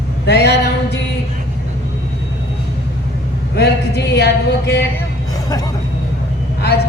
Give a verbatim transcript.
दयाराम जी, work जी, advocate, आज